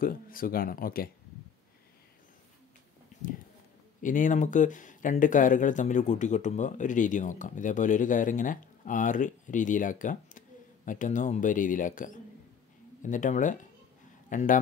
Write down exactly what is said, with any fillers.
സുഖമാണ്. ഓക്കെ, ഇനി നമുക്ക് രണ്ട് കയറുകൾ തമ്മിൽ കൂട്ടിക്കൊട്ടുമ്പോൾ ഒരു രീതി നോക്കാം. ഇതേപോലെ ഒരു കയറിങ്ങനെ ആറ് രീതിയിലാക്കുക, മറ്റൊന്ന് ഒമ്പത് രീതിയിലാക്കുക. എന്നിട്ട് നമ്മൾ രണ്ടാം